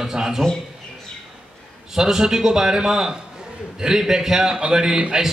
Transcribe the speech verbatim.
चाहन्छौँ। सरस्वतीको बारेमा धेरै व्याख्या अगाडि आइ